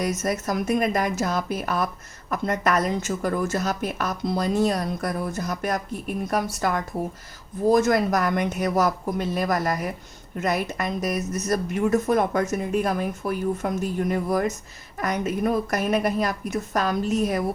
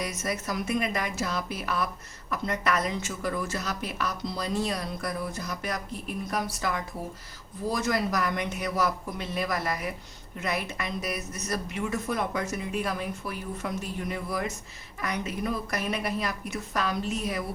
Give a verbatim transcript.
It's like something like that, जहाँ पे आप अपना टैलेंट शो करो, जहाँ पे आप मनी अर्न करो, जहाँ पे आपकी इनकम स्टार्ट हो, वो जो एनवायरनमेंट है वो आपको मिलने वाला है, right. And this this is a beautiful opportunity coming for you from the universe. And you know कहीं ना कहीं आपकी जो फैमिली है वो